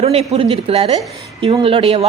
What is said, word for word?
கருணை புரிஞ்சிருக்கிறாரு. இவங்களுடைய